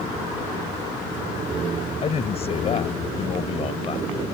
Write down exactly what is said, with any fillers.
I didn't say that. You won't be all flat.